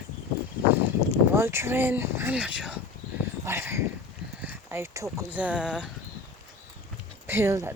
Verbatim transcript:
Voltaren, I'm not sure. Whatever. I took the pill that